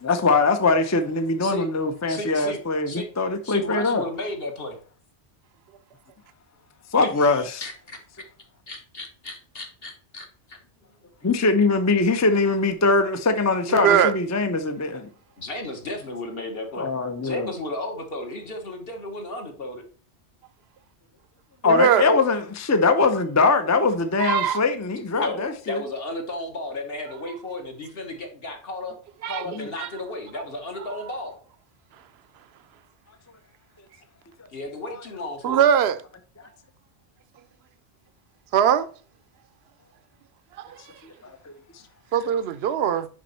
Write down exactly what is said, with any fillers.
That's why. That's why they shouldn't be doing no fancy see, ass see, plays. You thought this play straight up. Made that play. Fuck Russ. He shouldn't even be. He shouldn't even be third or second on the chart. It should be Jameis and Ben. Jameis definitely would have made that play. Uh, yeah. Jameis would have overthrown it. He definitely, definitely wouldn't have underthrown it. Oh, that, that wasn't shit. That wasn't Dart. That was the damn Slayton. He dropped no, that shit. That was an underthrown ball. That man had to wait for it, and the defender get, got caught up, caught up and knocked it away. That was an underthrown ball. He had to wait too long for that. It. Huh? Something at the door.